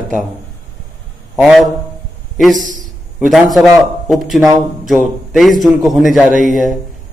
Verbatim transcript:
करता हूं। और इस विधानसभा उपचुनाव जो तेईस जून को होने जा रही है,